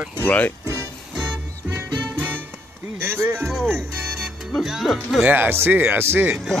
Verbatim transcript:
Right. He's big. Oh. Look, look, look. Yeah, I see it. I see it.